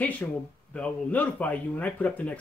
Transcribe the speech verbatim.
notification will, bell will notify you when I put up the next